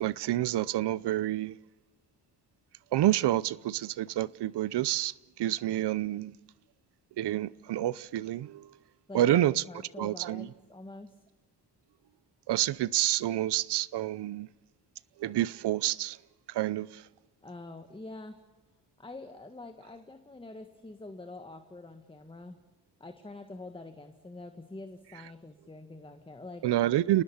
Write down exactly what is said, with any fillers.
like things that are not very. I'm not sure how to put it exactly, but it just gives me an a, an off feeling. But I Like don't know too much antisocial about him. vibes almost. As if it's almost um a bit forced, kind of. Oh, yeah. I uh, like I've definitely noticed he's a little awkward on camera. I try not to hold that against him though, because he is a scientist doing things on camera. Like, No, I didn't